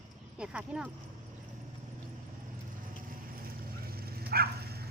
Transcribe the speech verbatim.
เนี่ยค่ะพี่น้อง